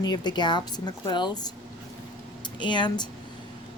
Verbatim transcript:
any of the gaps in the quills. And